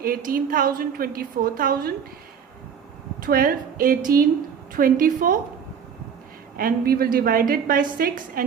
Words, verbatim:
eighteen thousand, twenty-four thousand, twelve, eighteen, twenty-four, and we will divide it by six and